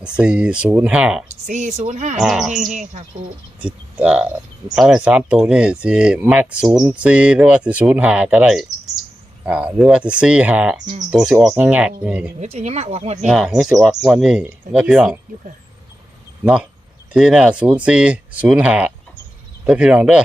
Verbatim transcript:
สี่ศูนย์ห้าสี่ศูนย์ห้าเฮงเฮงค่ะครูจิตอ่าถ้าในสามตัวนี่สิมักศูนย์สี่หรือว่าสิศูนย์ห้าก็ได้อ่าหรือว่าสิสี่ห้าตัวสิออกง่ายๆนี่หรือจะยังมาออกหมดนี่อ่าหรือสิออกวันนี้แล้วพี่น้องเนาะที่เนี่ยศูนย์สี่ศูนย์ห้าแล้วพี่น้องเด้อ